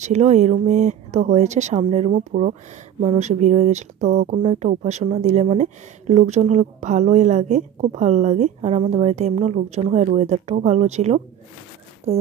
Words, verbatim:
ছিল। এই রুমে তো হয়েছে, সামনের রুমও পুরো মানুষে ভিড় হয়ে গেছিলো। তো কোনো একটা উপাসনা দিলে মানে লোকজন হলে খুব ভালোই লাগে, খুব ভালো লাগে। আর আমাদের বাড়িতে এমনও লোকজন হয়, আর ওয়েদারটাও ভালো ছিল।